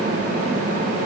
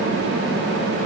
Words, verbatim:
(no speech)